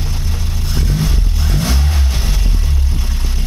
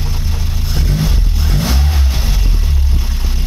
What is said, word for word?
(no speech)